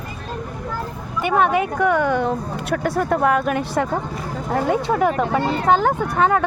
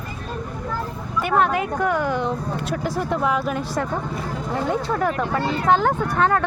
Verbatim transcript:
ते मागं एक छोटंसं होतं बाळ गणेशसारखं, लई छोटं होतं पण चाललं असं छान वाटत.